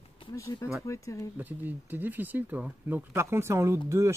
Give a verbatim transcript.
Moi, j'ai pas ouais. trouvé terrible. Bah, t'es difficile, toi. Donc, par contre, c'est en lot de deux.